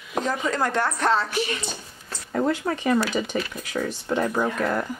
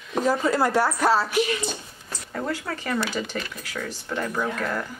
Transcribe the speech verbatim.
You gotta put it in my backpack. I wish my camera did take pictures, but I broke yeah. it.